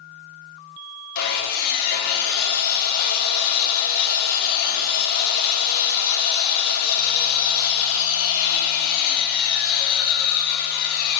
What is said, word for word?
(no speech)